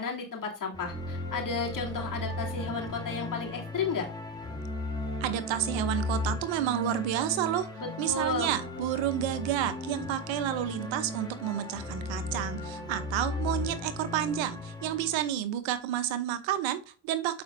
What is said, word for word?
di tempat sampah. Ada contoh adaptasi hewan kota yang paling ekstrim nggak? Adaptasi hewan kota tuh memang luar biasa loh. Betul. Misalnya burung gagak yang pakai lalu lintas untuk memecahkan kacang, atau monyet ekor panjang yang bisa nih buka kemasan makanan dan bahkan